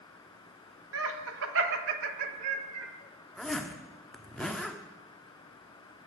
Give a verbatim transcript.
(no speech)